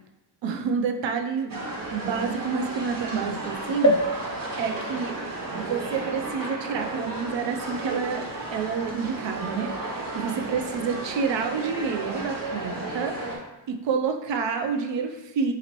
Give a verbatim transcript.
Um detalhe básico, mas que não é tão básico assim, é que você precisa tirar, pelo menos era assim que ela, ela indicava, né? Você precisa tirar o dinheiro da conta e colocar o dinheiro fixo